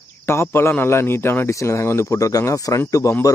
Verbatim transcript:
Top எல்லாம் நல்லா நீட்டான டிசைன்ல தாங்க வந்து போட்டுருக்காங்க. Front bumper